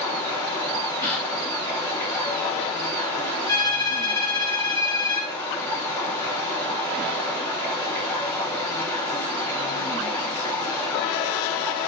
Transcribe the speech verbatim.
(no speech)